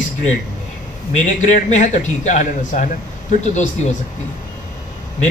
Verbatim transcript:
इस ग्रेड में, मेरे ग्रेड में है तो ठीक है, अहलन व सहलन, फिर तो दोस्ती हो सकती है।